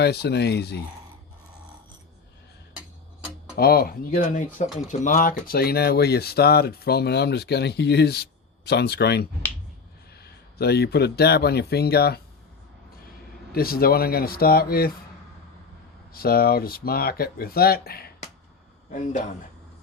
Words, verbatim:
Nice and easy. Oh, and you're going to need something to mark it so you know where you started from, and I'm just going to use sunscreen. So you put a dab on your finger. This is the one I'm going to start with. So I'll just mark it with that and done.